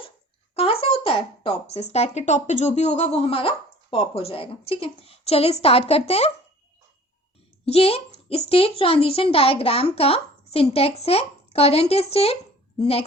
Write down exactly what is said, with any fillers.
कहाँ से होता है, टॉप से। स्टैक के टॉप पे जो भी होगा वो हमारा पॉप हो जाएगा, ठीक है। चलिए स्टार्ट करते हैं। ये स्टेट ट्रांजिशन डायग्राम का सिंटेक्स है। Current state, next